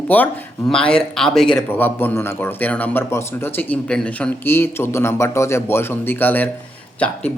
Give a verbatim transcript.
উপর মায়ের আবেগের প্রভাব বর্ণনা করো। তেরো নম্বর প্রশ্নটা হচ্ছে ইমপ্লেন্টেশন কি। চোদ্দো নম্বরটা হচ্ছে বয়সন্ধিকালের চারটি